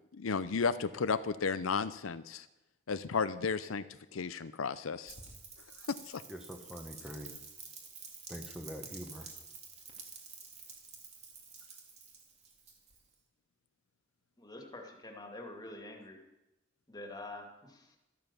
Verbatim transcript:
you know, you have to put up with their nonsense as part of their sanctification process. You're so funny, Greg. Thanks for that humor. Well, this person came out, they were really angry that I